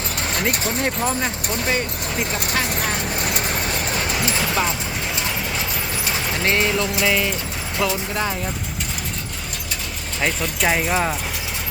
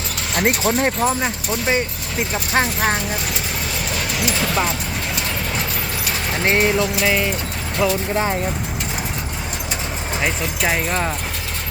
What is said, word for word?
อันนี้ขนให้พร้อมนะขนไปติดกับข้างทางครับยี่สิบบาทอันนี้ลงในโคลนก็ได้ครับใครสนใจก็